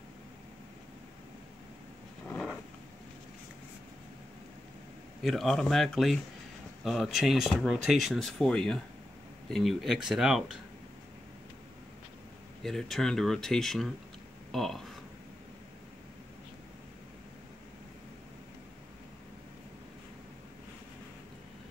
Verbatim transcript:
It automatically uh, change the rotations for you. Then you exit out. It'll turn the rotation off.